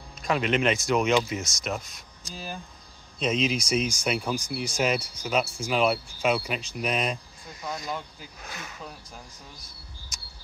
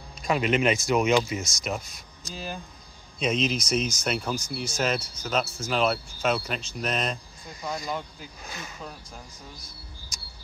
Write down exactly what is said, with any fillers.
kind of eliminated all the obvious stuff. Yeah. Yeah, U D C's staying constant, you yeah. said, so that's there's no like failed connection there. So if I log the two current sensors.